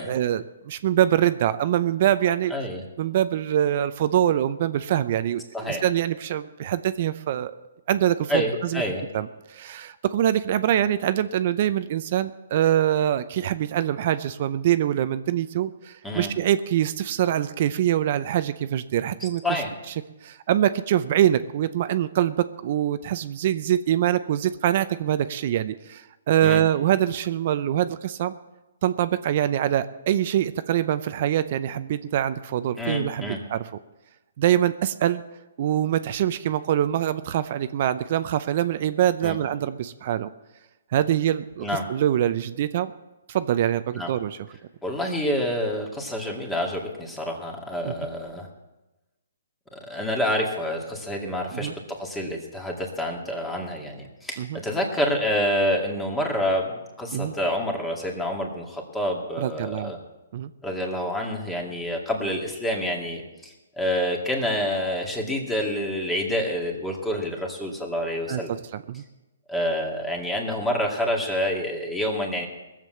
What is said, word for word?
آآ مش من باب الردّع، أمّا من باب يعني أي، من باب ال الفضول ومن باب الفهم يعني، الإنسان صحيح. يعني بش بحد ذاته ف عنده هذاك الفضول أي، لازم يحب أي، يفهم. دونك من هذيك العبرة يعني تعلمت إنه دايمًا الإنسان آآ كي يحب يتعلم حاجة سواء من دينه والّا من دنيته، اهم. ماشي عيب كي يستفسر على الكيفية ولا على الحاجة كيفاش دير، حتى هو ما يكونش صحيح. شاك. أمّا كي تشوف بعينك ويطمئن قلبك وتحس بتزيد تزيد إيمانك وتزيد قناعتك بهذاك الشيء يعني. اهم. آآ وهذا الش الم وهذه القصة تنطبق يعني على أي شيء تقريبًا في الحياة يعني حبيت أنت عندك فضول فيه إمم، والّا حبيت إمم. تعرفه. دايمًا اسأل وما تحشمش كيما نقولوا ما ما تخاف عليك ما عندك لا مخافة لا من العباد لا إمم. من عند ربي سبحانه. هذه هي القصة نعم، الأولى اللي شديتها. تفضل يعني نعطوك نعم. الدور ونشوفوا يعني. والله آه، قصة جميلة عجبتني صراحة. اهم، آآ أنا لا أعرفها، القصة هذه ما أعرفهاش اهم، بالتفاصيل التي تحدثت عن عنها يعني. اهم، أتذكر آآ إنه مرّة قصة اهم، عمر سيدنا عمر بن الخطاب رضي الله عنه. آآ اهم، رضي الله عنه يعني قبل الإسلام يعني آآ كان شديد ال العداء والكره للرسول صلى الله عليه عليه الصلاة وسلم. والسلام. اهم، آآ يعني أنه مرّة خرج ي يومًا يعني